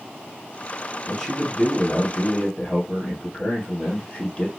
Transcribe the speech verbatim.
What she would do without Juliet to help her in preparing for them, she'd get